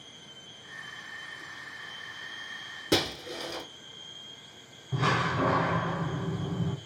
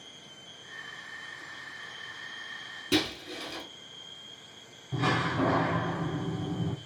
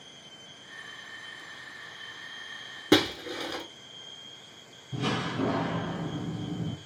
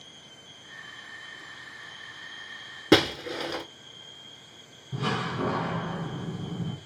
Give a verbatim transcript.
(no speech)